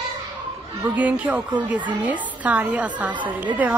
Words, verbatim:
Bugünkü okul gezimiz tarihi asansör ile devam